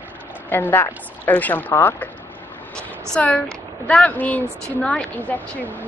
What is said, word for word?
and that's Ocean Park. So that means tonight is actually